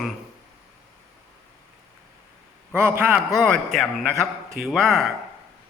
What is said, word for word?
ก็ภาพก็แจ่มนะครับถือว่า